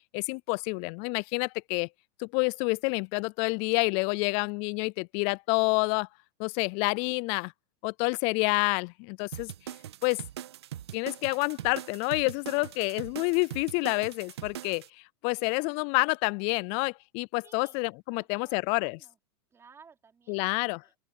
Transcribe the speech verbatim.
Es imposible, ¿no? Imagínate que tú pu estuviste limpiando todo el día y luego llega un niño y te tira todo, no sé, la harina o todo el cereal. Entonces, pues, tienes que aguantarte, ¿no? Y eso es algo que es muy difícil a veces, porque, pues, eres un humano también, ¿no? Y, pues, todos Sí, tenemos cometemos errores. bueno, claro, también. Claro.